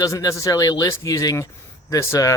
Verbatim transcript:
doesn't necessarily list using this uh,